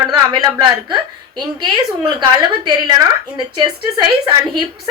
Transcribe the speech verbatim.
தான் அவைலபிளா இருக்கு. இன்கேஸ் உங்களுக்கு அளவு தெரியலனா இந்த செஸ்ட் சைஸ் அண்ட் ஹிப்